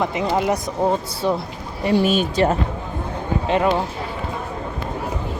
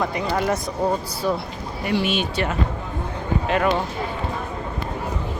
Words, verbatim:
Mating alas otso e media. Pero